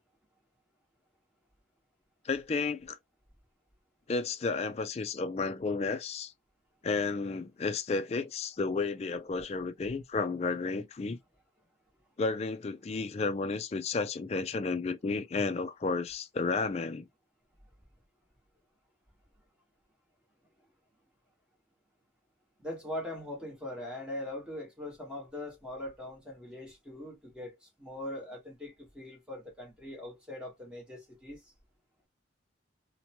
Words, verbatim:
I think it's the emphasis of mindfulness and aesthetics, the way they approach everything from gardening tea, gardening to tea ceremonies with such intention and beauty, and of course the ramen. That's what I'm hoping for, and I love to explore some of the smaller towns and villages too to get more authentic feel for the country outside of the major cities.